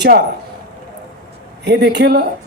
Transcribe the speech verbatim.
चार हे देखील